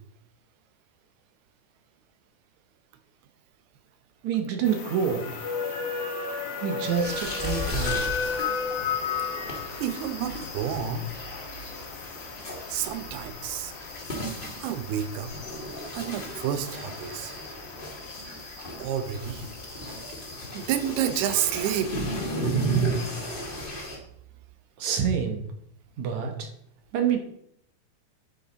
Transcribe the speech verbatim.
We didn't grow up, we just changed. You're not wrong. Sometimes I wake up and my first thought is, already? Didn't I just sleep? Same, but when we